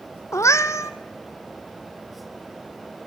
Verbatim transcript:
(no speech)